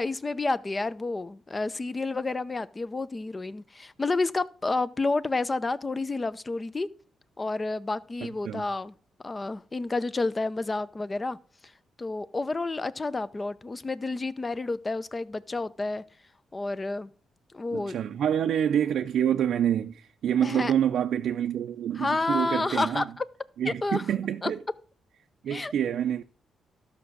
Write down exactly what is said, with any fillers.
इसमें भी आती है यार वो, सीरियल वगैरह में आती है, वो थी हीरोइन। मतलब इसका प्लॉट वैसा था, थोड़ी सी लव स्टोरी थी। और अ, बाकी वो अच्छा। था अ, इनका जो चलता है मजाक वगैरह। तो ओवरऑल अच्छा था प्लॉट। उसमें दिलजीत मैरिड होता है, उसका एक बच्चा होता है। और अ, वो अच्छा हाँ यार ये देख रखी है वो तो मैंने। ये मतलब है। दोनों बाप बेटे मिलकर वो हाँ। करते हैं ना। देखी है मैंने।